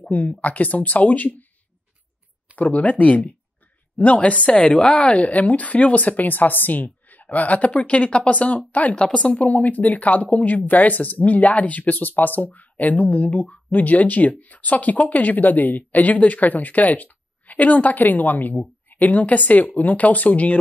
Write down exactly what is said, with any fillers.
com a questão de saúde, o problema é dele. Não, é sério. Ah, é muito frio você pensar assim. Até porque ele tá passando, tá, ele tá passando por um momento delicado como diversas, milhares de pessoas passam é, no mundo no dia a dia. Só que qual que é a dívida dele? É dívida de cartão de crédito? Ele não tá querendo um amigo. Ele não quer ser, não quer o seu dinheiro